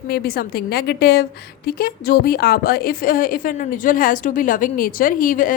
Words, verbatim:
may be something negative, ठीक है, जो भी आप if if an individual has to be loving nature he